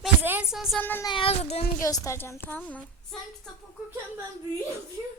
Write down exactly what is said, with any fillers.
Mesela en son sana ne yazdığımı göstereceğim, tamam mı? Sen kitap okurken ben büyü yapıyorum.